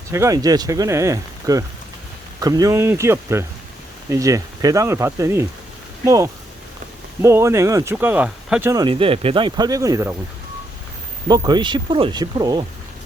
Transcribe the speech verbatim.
제가 이제 최근에 그 금융기업들 이제 배당을 봤더니 뭐, 뭐 은행은 주가가 팔천 원인데 배당이 팔백 원이더라고요. 뭐 거의 십 퍼센트 십 퍼센트